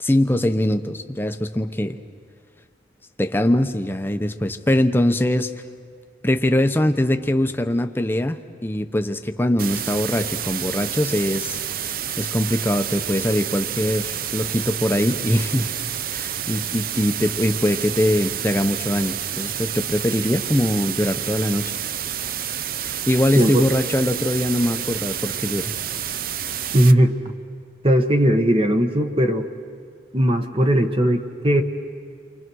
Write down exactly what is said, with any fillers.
cinco o seis minutos. Ya después como que te calmas y ya ahí después. Pero entonces prefiero eso antes de que buscar una pelea y pues es que cuando uno está borracho y con borrachos es, es complicado, te puede salir cualquier loquito por ahí y, y, y, y te- y puede que te, te haga mucho daño. Entonces pues yo preferiría como llorar toda la noche. Igual No, estoy por- borracho al otro día, no me voy a acordar porque lloré. Sabes que yo elegiría lo mismo, pero más por el hecho de que